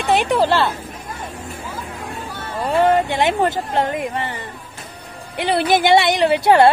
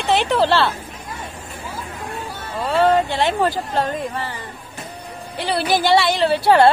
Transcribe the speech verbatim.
tới tụ lọ ôi giờ lấy mua sắp lầu liền mà ilu nhìn nhá lại ilu về cho